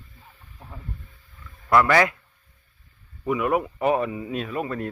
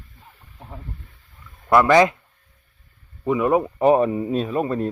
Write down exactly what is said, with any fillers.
พร้อมไหมปุ่นเอาลงอ๋อนี่ลงไปนี่